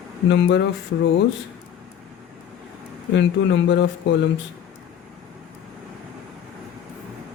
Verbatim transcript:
number of rows into number of columns.